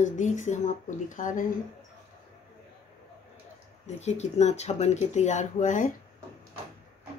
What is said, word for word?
नज़दीक से हम आपको दिखा रहे हैं। देखिए कितना अच्छा बन के तैयार हुआ है।